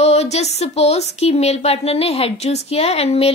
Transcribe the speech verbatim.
तो just suppose कि male partner ने हेड चूज किया एंड मेल